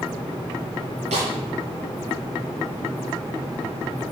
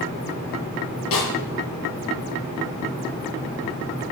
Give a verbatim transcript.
(no speech)